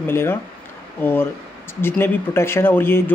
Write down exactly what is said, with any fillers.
मिलेगा और जितने भी प्रोटेक्शन है और ये जो